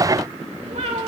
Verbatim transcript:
(no speech)